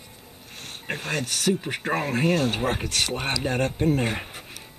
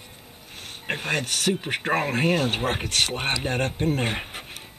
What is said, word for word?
if I had super strong hands where I could slide that up in there.